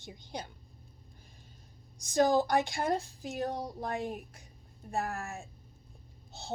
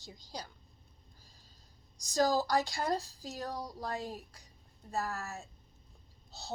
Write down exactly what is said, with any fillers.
hear him. So I kind of feel like that